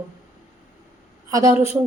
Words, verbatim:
আদা রসুন